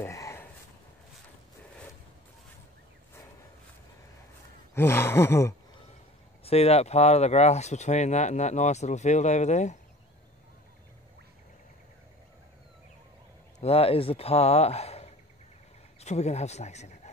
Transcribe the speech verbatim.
See that part of the grass between that and that nice little field over there? That is the part. It's probably going to have snakes in it.